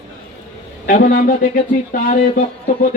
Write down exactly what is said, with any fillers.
এবং আমরা দেখেছি তার এই বক্তব্য